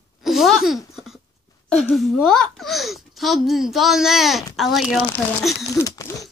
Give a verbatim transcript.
What? What? Something's on it. I'll let you off for that.